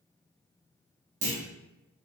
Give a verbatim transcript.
(no speech)